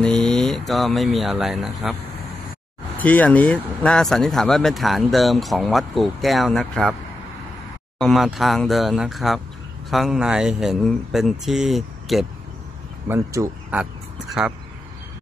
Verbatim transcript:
นี้ก็ไม่มีอะไรนะครับที่อันนี้น่าสันนิษฐานว่าเป็นฐานเดิมของวัดกู่แก้วนะครับออกมาทางเดินนะครับข้างในเห็นเป็นที่เก็บบรรจุอัฐครับ